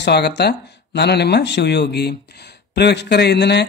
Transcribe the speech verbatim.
ಸ್ವಾಗತ. ನಾನು ನಿಮ್ಮ ಶಿವಯೋಗಿ. ಪ್ರಿಯ ವೀಕ್ಷಕರೇ, ಇಂದಿನ